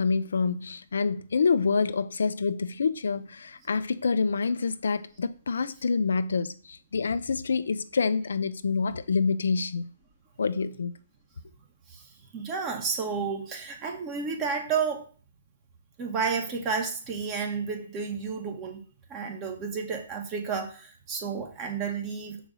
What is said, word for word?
coming from. And in a world obsessed with the future, Africa reminds us that the past still matters. The ancestry is strength and it's not limitation. What do you think? Yeah, so and maybe that uh, why Africa stay and with the you don't and uh, visit Africa so and uh, leave